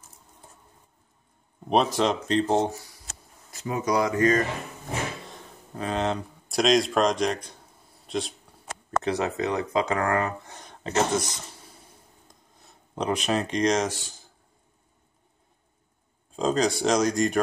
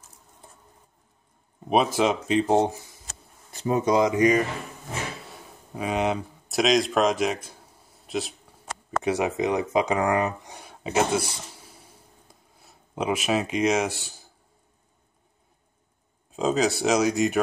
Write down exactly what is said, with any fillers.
What's up, people? Smoke-A-Lot here. Um, today's project, just because I feel like fucking around, I got this little shanky ass Focus L E D drive.